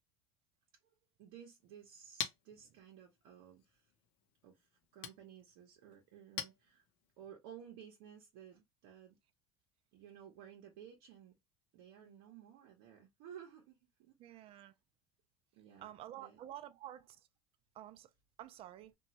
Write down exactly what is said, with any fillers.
this this this kind of of, of companies is- or, or or own business that that you know were in the beach and they are no more there. Yeah. Yeah, Um, a lot, a the lot of parts. Oh, I'm so, I'm sorry.